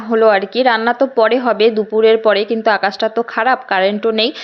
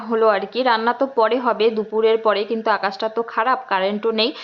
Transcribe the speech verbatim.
হলো আর কি। রান্না তো পরে হবে দুপুরের পরে, কিন্তু আকাশটা তো খারাপ, কারেন্টও নেই।